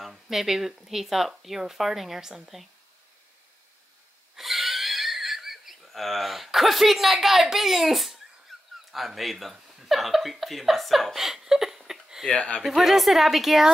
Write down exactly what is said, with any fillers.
Um, Maybe he thought you were farting or something. Uh, Quit feeding that guy beans! I made them. I'll quit feeding myself. Yeah, Abigail. What is it, Abigail?